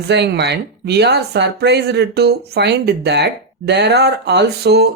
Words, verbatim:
assignment, we are surprised to find that there are also